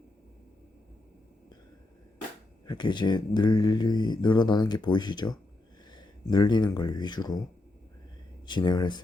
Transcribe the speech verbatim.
이렇게 이제 늘리, 늘어나는 게 보이시죠? 늘리는 걸 위주로 진행을 했어요.